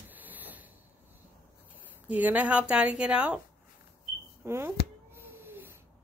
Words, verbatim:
You gonna help Daddy get out? Hmm?